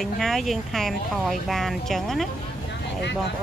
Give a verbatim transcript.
Hai dương tham thòi bàn trứng á.